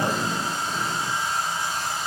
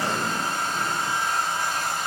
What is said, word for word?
(no speech)